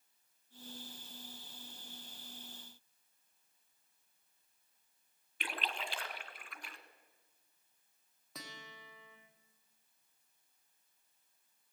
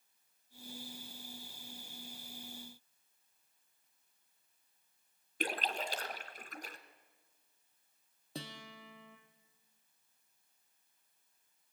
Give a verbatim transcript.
(no speech)